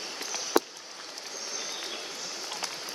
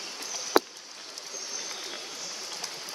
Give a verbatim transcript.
(no speech)